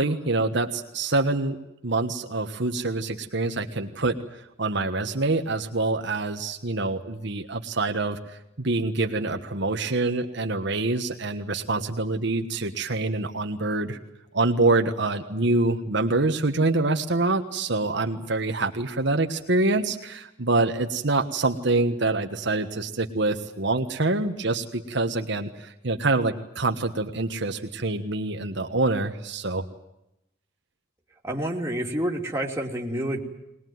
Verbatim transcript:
You know, that's seven months of food service experience I can put on my resume, as well as, you know, the upside of being given a promotion and a raise and responsibility to train and onboard onboard uh, new members who join the restaurant. So I'm very happy for that experience, but it's not something that I decided to stick with long term, just because, again, you know, kind of like conflict of interest between me and the owner. So I'm wondering if you were to try something new